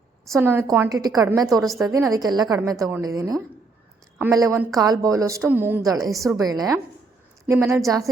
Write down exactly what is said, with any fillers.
So ನನಗೆ quantity ಕಡಿಮೆ ತೋರಿಸ್ತಾ ಇದ್ದೀನಿ, ಅದಕ್ಕೆಲ್ಲ ಕಡಿಮೆ ತೊಗೊಂಡಿದ್ದೀನಿ. ಆಮೇಲೆ ಒಂದು ಕಾಲು ಬೌಲಷ್ಟು ಮೂಂಗ್ ದಾಲ್ ಹೆಸರು ಬೇಳೆ. ನಿಮ್ಮ ಮನೇಲಿ ಜಾಸ್ತಿ